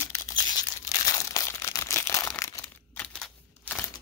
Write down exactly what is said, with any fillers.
(no speech)